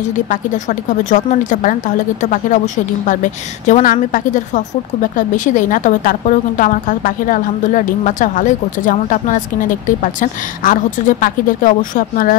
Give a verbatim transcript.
যদি পাখিদের সঠিকভাবে যত্ন নিতে পারেন তাহলে কিন্তু পাখিরা অবশ্যই ডিম পারবে। যেমন আমি পাখিদের সফট ফুড খুব একটা বেশি দেই না, তবে তারপরেও কিন্তু আমার পাখিরা আলহামদুলিল্লাহ ডিম বাচ্চা ভালোই করছে, যেমনটা আপনারা স্ক্রিনে দেখতেই পাচ্ছেন। আর হচ্ছে যে পাখিদেরকে অবশ্যই আপনারা